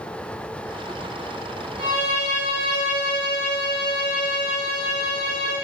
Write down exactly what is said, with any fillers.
(no speech)